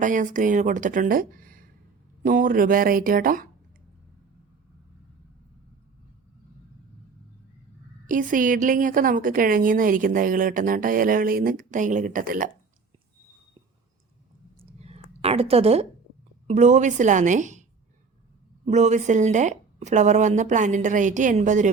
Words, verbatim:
ഞാൻ സ്ക്രീനിൽ കൊടുത്തിട്ടുണ്ട്. നൂറ് രൂപ റേറ്റ് കേട്ടോ. ഈ സീഡ്ലിംഗ് ഒക്കെ നമുക്ക് കിഴങ്ങിൽ നിന്നായിരിക്കും തൈകൾ കിട്ടുന്നത് കേട്ടോ, ഇലകളിൽ നിന്ന് തൈകൾ കിട്ടത്തില്ല. അടുത്തത് ബ്ലൂ വിസിലാണേ. ബ്ലൂ വിസിലിൻ്റെ ഫ്ലവർ വന്ന പ്ലാന്റിൻ്റെ റേറ്റ് എൺപത് രൂപ.